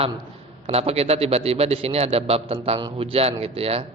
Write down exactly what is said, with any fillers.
Kenapa kita tiba-tiba di sini ada bab tentang hujan gitu ya?